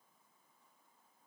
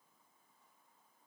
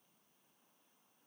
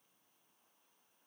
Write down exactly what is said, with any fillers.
(no speech)